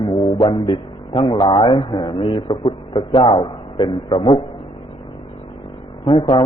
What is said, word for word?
หมู่บัณฑิตทั้งหลายมีพระพุทธเจ้าเป็นประมุขหมายความ